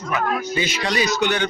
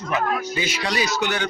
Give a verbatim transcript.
দেশখালী স্কুলের